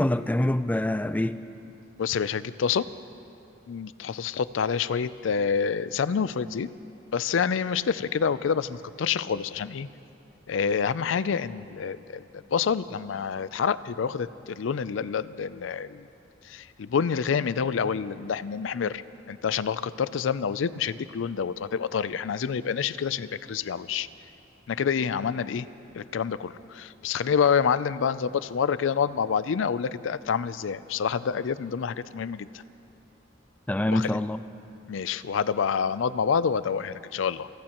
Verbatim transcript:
ولا بتعمله ب- بايه؟ بص يا باشا، هتجيب طاسه، تحط تحط عليها شويه آه، سمنه وشويه زيت. بس يعني مش تفرق كده او كده، بس ما تكترش خالص. عشان ايه؟ آه، اهم حاجه ان ال- ال- البصل لما يتحرق يبقى واخد اللون ال- ال- ال- البني الغامق ده، او اللحم المحمر. انت عشان لو كترت سمنه او زيت مش هيديك اللون دوت، وهتبقى طري. احنا عايزينه يبقى ناشف كده عشان يبقى كريسبي على الوش. احنا كده ايه عملنا الايه الكلام ده كله. بس خليني بقى يا معلم بقى نظبط في مره كده، نقعد مع بعضينا اقول لك الدقه بتتعمل ازاي. بصراحه الدقه ديت من ضمن الحاجات المهمه جدا. تمام ان شاء وخلي الله. ماشي، وهذا بقى نقعد مع بعض وهدوقها لك ان شاء الله.